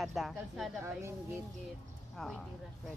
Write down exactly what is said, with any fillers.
Kalsada pa yung gate. Pwede ra.